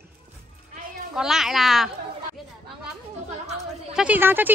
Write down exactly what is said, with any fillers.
Còn lại là cho chị ra, cho chị